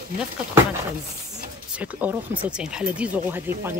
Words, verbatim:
neuf quatre-vingt-quinze تسعة اورو خمسة وتسعين بحال هادي زوغو هاد لي باني